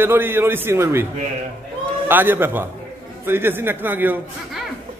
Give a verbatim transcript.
You know the, you know the scene where we? Yeah, yeah. Add your pepper. So you just see next now, girl.